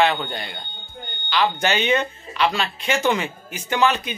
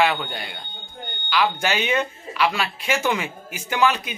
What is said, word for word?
हो जाएगा। आप जाइए अपना खेतों में इस्तेमाल कीजिए।